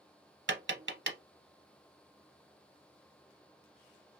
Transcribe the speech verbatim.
(no speech)